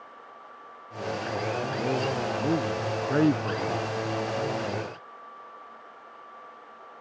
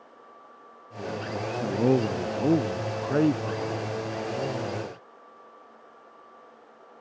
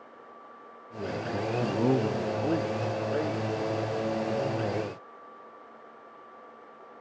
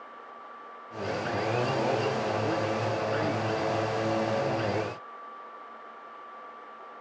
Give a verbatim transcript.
Move, move, crazy.